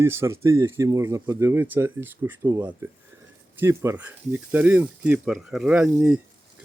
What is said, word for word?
І сорти, які можна подивитися і скуштувати. Кіпр, нектарин, кіпр, ранній.